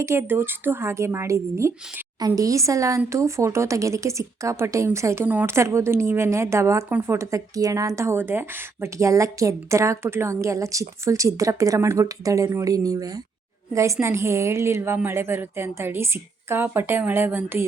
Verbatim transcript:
ಹೇಗೆ ದೋಚಿತು ಹಾಗೆ ಮಾಡಿದ್ದೀನಿ. ಆ್ಯಂಡ್ ಈ ಸಲ ಅಂತೂ ಫೋಟೋ ತೆಗೆಯೋದಕ್ಕೆ ಸಿಕ್ಕಾಪಟ್ಟೆ ಹಿಂಸೆ ಆಯಿತು. ನೋಡ್ತಾ ಇರ್ಬೋದು ನೀವೇ, ದಬ ಹಾಕ್ಕೊಂಡು ಫೋಟೋ ತೆಗಿಯೋಣ ಅಂತ ಹೋದೆ, ಬಟ್ ಎಲ್ಲ ಕೆದ್ದರಾಕ್ಬಿಟ್ಲು. ಹಂಗೆ ಎಲ್ಲ ಚಿತ್ ಫುಲ್ ಚಿದ್ರ ಪಿದ್ರ ಮಾಡಿಬಿಟ್ಟಿದ್ದಾಳೆ ನೋಡಿ ನೀವೇ. ಗೈಸ್ ನಾನು ಹೇಳಿಲ್ವಾ ಮಳೆ ಬರುತ್ತೆ ಅಂತ ಹೇಳಿ, ಸಿಕ್ಕಾಪಟ್ಟೆ ಮಳೆ ಬಂತು.